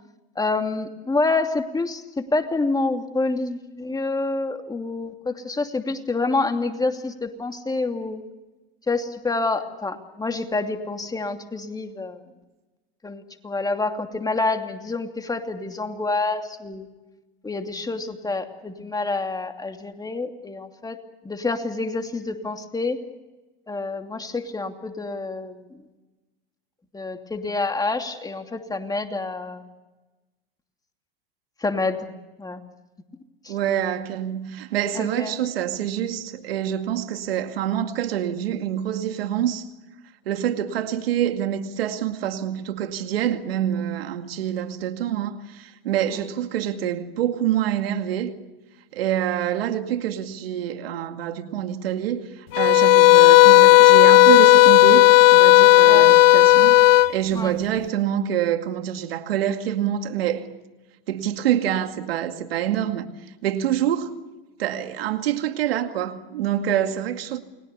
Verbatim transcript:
Euh, ouais, c'est plus, c'est pas tellement religieux ou quoi que ce soit, c'est plus, c'était vraiment un exercice de pensée où, tu vois, si tu peux avoir, enfin, moi, j'ai pas des pensées intrusives, euh, comme tu pourrais l'avoir quand t'es malade, mais disons que des fois, t'as des angoisses ou, où il y a des choses dont t'as, t'as du mal à, à gérer. Et en fait, de faire ces exercices de pensée, euh, moi, je sais que j'ai un peu de, de T D A H et en fait, ça m'aide à, ça m'aide, voilà, Ouais, à calmer. Mais c'est à vrai que je faire. trouve que c'est assez juste et je pense que c'est, enfin moi en tout cas j'avais vu une grosse différence. Le fait de pratiquer de la méditation de façon plutôt quotidienne, même euh, un petit laps de temps, hein, mais je trouve que j'étais beaucoup moins énervée. Et euh, là, depuis que je suis euh, bah, du coup en Italie, euh, j'arrive, euh, comment dire, j'ai un peu laissé tomber, on va dire, euh, la Ouais, méditation, et je vois ouais, directement que, comment dire, j'ai de la colère qui remonte, mais des petits trucs, hein, c'est pas, c'est pas énorme, mais toujours t'as un petit truc qui est là, quoi. Donc euh, c'est vrai que je trouve